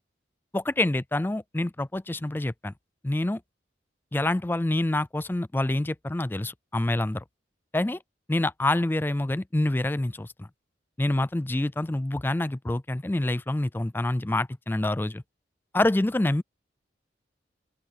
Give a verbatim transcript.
ఒకటండి తను నేను ప్రపోజ్ చేసినప్పుడే చెప్పాను. నేను ఎలాంటి వాళ్ళు నేను నా కోసం వాళ్ళు ఏం చెప్పారో నాకు తెలుసు అమ్మాయిలందరూ. కానీ నేను ఆళ్ళని వేరేమో గాని నిన్ను వేరేగా నేను చూస్తున్నాను. నేను మాత్రం జీవితాంతం నువ్వు గాని నాకిప్పుడు ఓకే అంటే నేను లైఫ్ లాంగ్ నీతో ఉంటాను అని మాటిచ్చానండి ఆ రోజు. ఆ రోజు ఎందుకో నమ్మి